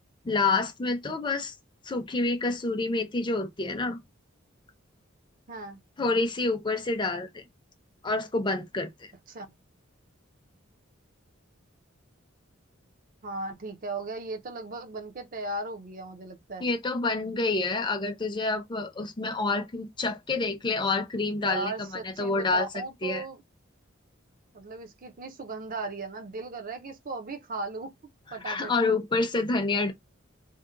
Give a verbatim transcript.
Last में तो बस सूखी हुई कसूरी मेथी जो होती है ना, हाँ। थोड़ी सी ऊपर से डाल दे और उसको बंद कर दे। अच्छा। हाँ ठीक है, हो गया ये तो, लगभग बन के तैयार हो गया मुझे लगता है। ये तो बन गई है। अगर तुझे अब उसमें और चख के देख ले, और क्रीम डालने यार का मन है तो सच्ची वो डाल बताऊं सकती तो, है। मतलब इसकी इतनी सुगंध आ रही है ना, दिल कर रहा है कि इसको अभी खा लूं फटाफट और से। ऊपर से धनिया